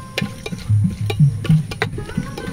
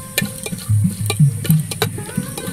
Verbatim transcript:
(no speech)